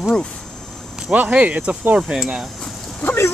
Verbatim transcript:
roof. Well, hey, it's a floor pan now. Let me